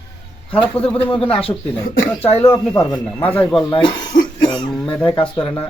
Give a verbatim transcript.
খারাপ পথের প্রতি মনে করেন আসক্তি নেই, চাইলেও আপনি পারবেন না, মাজায় বল নাই, মেধায় কাজ করে না,